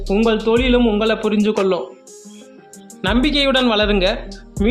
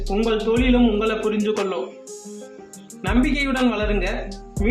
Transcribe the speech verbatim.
உங்கள் தொழிலும் உங்களை புரிஞ்சு கொள்ளும். நம்பிக்கையுடன் வளருங்க.